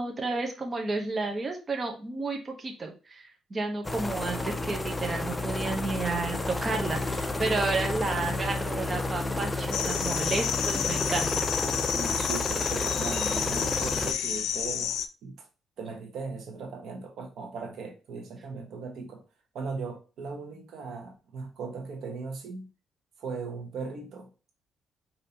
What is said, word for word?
otra vez como los labios, pero muy poquito. Ya no como antes que literal no podía ni a tocarla, pero ahora la agarro, la apapacho, la molesto y me encanta. Sí, sí, sí, es muy, es muy curioso que te, te metiste en ese tratamiento, pues como para que pudiesen cambiar tu gatico. Bueno, yo la única mascota que he tenido así fue un perrito.